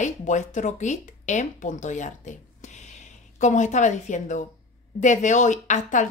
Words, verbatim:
vuestro kit en Punto y Arte. Como os estaba diciendo, desde hoy hasta el